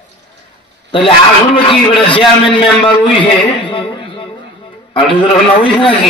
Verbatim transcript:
তাহলে আসলে কি করে চেয়ারম্যান মেম্বার উইহে আর ওই নাকি